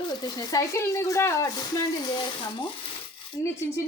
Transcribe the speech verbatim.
వచ్చేసినాయి. సైకిల్ని కూడా డిస్మాంటిల్ చేసేసాము. అన్ని చిన్న చిన్న